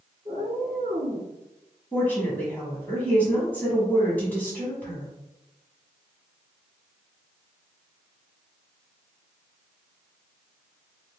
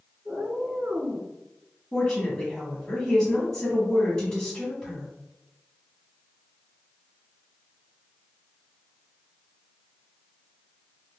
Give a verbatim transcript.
Fortunately, however, he has not said a word to disturb her.